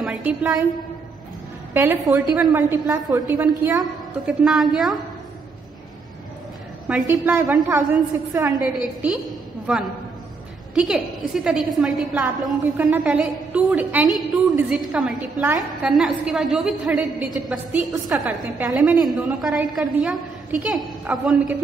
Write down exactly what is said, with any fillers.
Multiply, पहले इकतालीस multiply इकतालीस किया तो कितना आ गया, multiply one thousand six hundred eighty one. ठीक है, इसी तरीके से मल्टीप्लाई आप लोगों को करना है, पहले टू एनी टू डिजिट का मल्टीप्लाई करना है, उसके बाद जो भी थर्ड डिजिट बचती उसका करते हैं। पहले मैंने इन दोनों का राइट कर दिया। ठीक है, अब वन में कितना